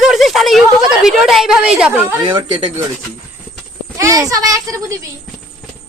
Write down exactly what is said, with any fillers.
করছিস তাহলে ইউটিউবে তো ভিডিওটা এইভাবেই যাবে। আমি আবার কেটে করেছি। এই সবাই একসাথে বুঝিবি।